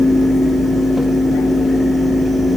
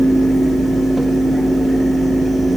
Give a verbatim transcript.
(no speech)